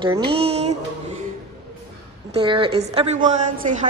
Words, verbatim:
Underneath, there is everyone. Say hi.